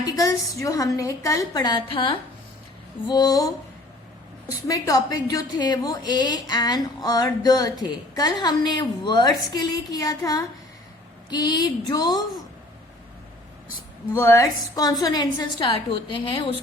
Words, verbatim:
Articles जो हमने कल पढ़ा था वो उसमें टॉपिक जो थे वो ए, एन और द थे। कल हमने वर्ड्स के लिए किया था कि जो वर्ड्स कॉन्सोनेंट से स्टार्ट होते हैं उस